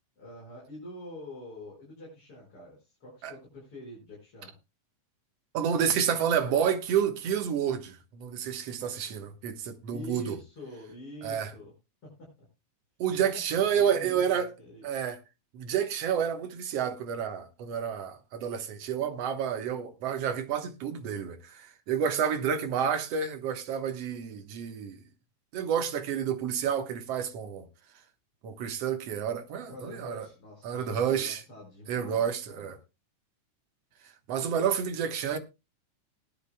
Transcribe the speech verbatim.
Aham. E do, e do Jack Chan, cara? Qual que é o seu preferido, Jack Chan? O nome desse que a gente tá falando é Boy Kill, Kills World. O nome desse que a gente tá assistindo. Esse Do Mudo. Isso, É. isso. O Esse Jack Chan, eu, eu eu era. gostei. É, o Jack Chan eu era muito viciado quando era, quando eu era adolescente. Eu amava, eu, eu já vi quase tudo dele, velho. Eu gostava de Drunk Master, eu gostava de, de. Eu gosto daquele do policial que ele faz com, com o Chris Tucker, é hora, como é? Hora Não do é hora, Rush. a Nossa, hora do muito Rush. engraçado Eu demais. gosto. É. Mas o melhor filme de Jack Chan.